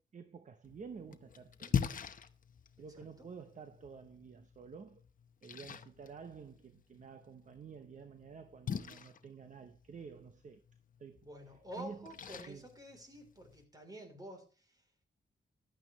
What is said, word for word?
época, si bien me gusta estar solo, creo Exacto. que no puedo estar toda mi vida solo. Voy a necesitar a alguien que, que me haga compañía el día de mañana cuando no, no tenga nadie, creo, no sé. Estoy... Bueno, ojo con eso que decís, porque también vos,